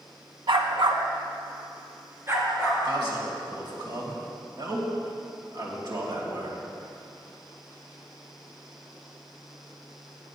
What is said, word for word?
I'll say golf club. No, I will draw that word.